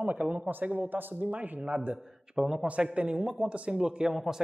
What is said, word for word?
que ela não consegue voltar a subir mais nada. Tipo, ela não consegue ter nenhuma conta sem bloqueio, ela não consegue